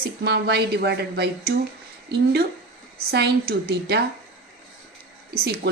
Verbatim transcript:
sigma y divided by two into sin two theta is equal